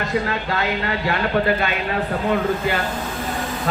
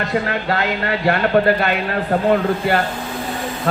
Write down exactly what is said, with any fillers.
ಗಾಯನ, ಜಾನಪದ ಗಾಯನ, ಸಮೂಹ ನೃತ್ಯ